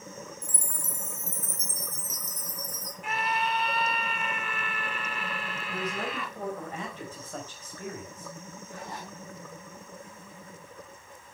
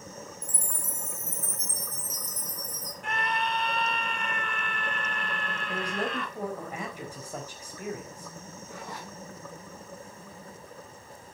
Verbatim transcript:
There is no before or after to such experience.